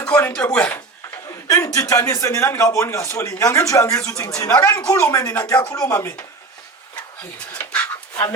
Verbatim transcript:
khona into ebuya indidanise nina ningaboni ngasoli nyanga ethu yangezuthi ngithina akanikhulume nina ngiyakhuluma mina